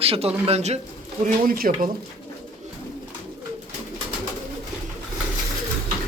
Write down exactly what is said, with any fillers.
Kuşatalım bence. Buraya on iki yapalım.